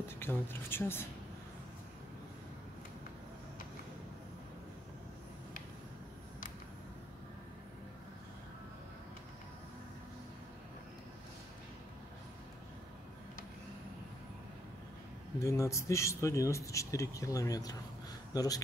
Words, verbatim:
километров в час. двенадцать тысяч сто девяносто четыре километра. Дорожки